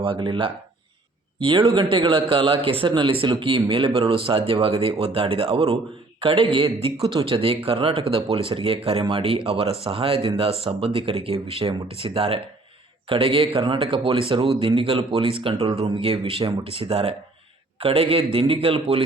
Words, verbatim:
ಸಾಧ್ಯವಾಗಲಿಲ್ಲ. ಏಳು ಗಂಟೆಗಳ ಕಾಲ ಕೆಸರಿನಲ್ಲಿ ಸಿಲುಕಿ ಮೇಲೆ ಬರಲು ಸಾಧ್ಯವಾಗದೆ ಒದ್ದಾಡಿದ ಅವರು ಕಡೆಗೆ ದಿಕ್ಕು ತೋಚದೆ ಕರ್ನಾಟಕದ ಪೊಲೀಸರಿಗೆ ಕರೆ ಮಾಡಿ ಅವರ ಸಹಾಯದಿಂದ ಸಂಬಂಧಿಕರಿಗೆ ವಿಷಯ ಮುಟ್ಟಿಸಿದ್ದಾರೆ. ಕಡೆಗೆ ಕರ್ನಾಟಕ ಪೊಲೀಸರು ದಿಂಡಿಗಲ್ ಪೊಲೀಸ್ ಕಂಟ್ರೋಲ್ ರೂಮ್ಗೆ ವಿಷಯ ಮುಟ್ಟಿಸಿದ್ದಾರೆ. ಕಡೆಗೆ ದಿಂಡಿಗಲ್ ಪೊಲೀಸ್